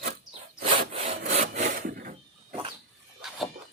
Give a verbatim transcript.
(no speech)